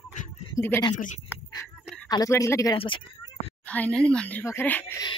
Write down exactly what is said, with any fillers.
Divya dance कर हालत पूरा ढिला दिव्या डांस कर फाइनाली मंदिर पाखे